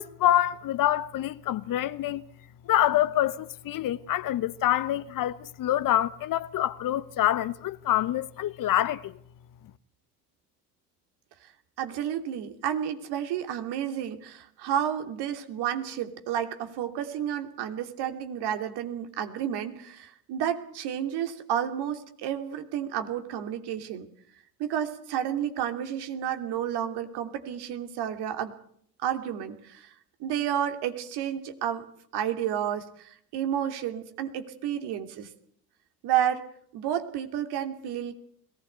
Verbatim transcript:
respond without fully comprehending the other person's feeling and understanding help you slow down enough to approach challenge with calmness and clarity. Absolutely. And it's very amazing how this one shift, like a focusing on understanding rather than agreement, that changes almost everything about communication. Because suddenly conversation are no longer competitions or uh, ag- argument. They are exchange of ideas, emotions, and experiences where both people can feel